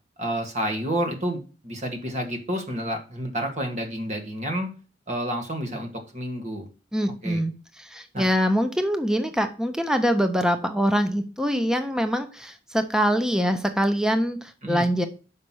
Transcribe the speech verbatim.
Eee, sayur itu bisa dipisah gitu sementara sementara kalau yang daging-dagingan, eee, langsung bisa untuk seminggu. Oke. Mhm. Nah Ya mungkin gini Kak, mungkin ada beberapa orang itu yang memang sekali ya, sekalian mhm. belanja